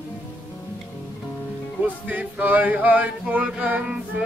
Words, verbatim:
muss die Freiheit wohl Grenzen